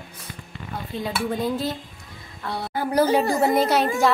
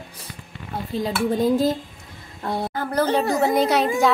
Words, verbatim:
और फिर लड्डू बनेंगे और हम लोग लड्डू बनने का इंतजार